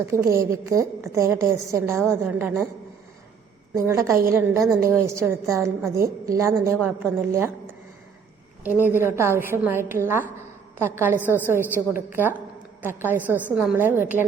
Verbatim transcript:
Chicken ഗ്രേവിക്ക് പ്രത്യേക taste ഉണ്ടാവും. അതുകൊണ്ടാണ് നിങ്ങളുടെ കയ്യിലുണ്ടെന്നുണ്ടെങ്കിൽ ഒഴിച്ചു കൊടുത്താൽ മതി, ഇല്ലാന്നുണ്ടെങ്കിൽ കുഴപ്പമൊന്നുമില്ല. ഇനി ഇതിലോട്ട് ആവശ്യമായിട്ടുള്ള തക്കാളി സോസ് ഒഴിച്ച് കൊടുക്കുക. തക്കാളി സോസ് നമ്മൾ വീട്ടിൽ